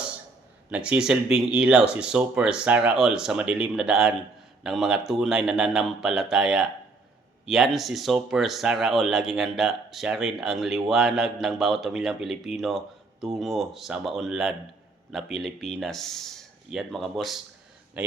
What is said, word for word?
Nagsisilbing ilaw si Super Saraol sa madilim na daan ng mga tunay na nananampalataya. Yan si Super Saraol, laging handa. Siya rin ang liwanag ng bawat pamilyang Pilipino tungo sa maunlad na Pilipinas. Yan mga boss.